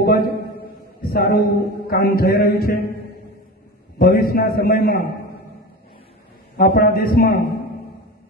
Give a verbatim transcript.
ખૂબ જ સારું કામ થઈ રહ્યું છે। ભવિષ્યના સમયમાં આપણા દેશમાં